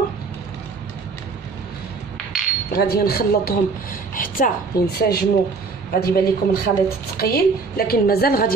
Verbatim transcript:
غادي نخلطهم حتى ينسجموا. غادي يبان لكم الخليط ثقيل، لكن مازال غادي